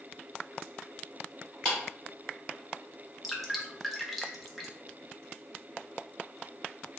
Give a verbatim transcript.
(no speech)